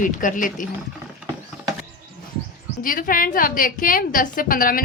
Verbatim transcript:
Heat कर लेती हूँ जी। तो फ्रेंड्स आप देखें दस से पंद्रह मिनट